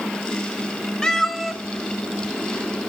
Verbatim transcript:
(no speech)